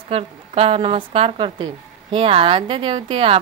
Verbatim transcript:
कर का नमस्कार करते। हे आराध्य देवते,